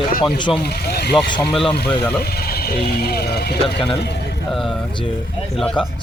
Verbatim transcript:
পঞ্চম ব্লক সম্মেলন হয়ে গেল এই পিটার ক্যানেল যে এলাকা